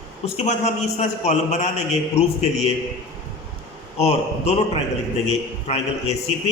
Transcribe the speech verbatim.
उसके बाद हम इस तरह से कॉलम बना लेंगे प्रूफ के लिए और दोनों ट्रायंगल लिख देंगे, ट्रायंगल ए सी पी